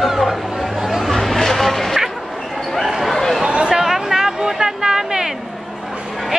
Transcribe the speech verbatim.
So, ang naabutan namin,